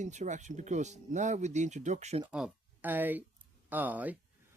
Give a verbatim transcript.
interaction, because now with the introduction of A I,